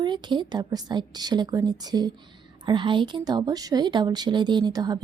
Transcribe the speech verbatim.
রেখে তারপর সাইডটি সেলাই করে নিচ্ছি। আর হাই কিন্তু অবশ্যই ডাবল সেলাই দিয়ে নিতে হবে।